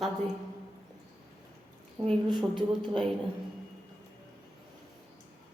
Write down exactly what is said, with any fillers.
তাতে আমি এগুলো সহ্য করতে পারি না।